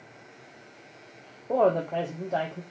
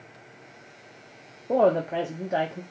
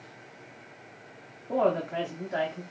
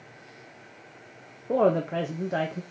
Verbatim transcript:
Or the president, I can